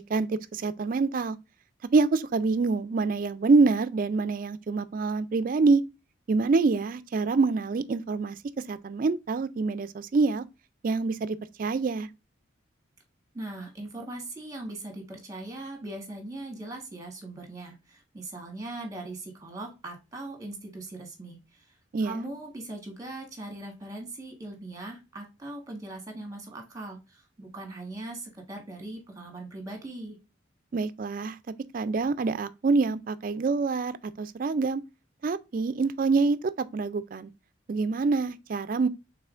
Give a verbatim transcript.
Kan tips kesehatan mental, tapi aku suka bingung mana yang benar dan mana yang cuma pengalaman pribadi. Gimana ya cara mengenali informasi kesehatan mental di media sosial yang bisa dipercaya? Nah, informasi yang bisa dipercaya biasanya jelas ya sumbernya. Misalnya dari psikolog atau institusi resmi. Iya, Kamu bisa juga cari referensi ilmiah atau penjelasan yang masuk akal, bukan hanya sekedar dari pengalaman pribadi. baiklah, tapi kadang ada akun yang pakai gelar atau seragam, tapi infonya itu tetap meragukan. Bagaimana cara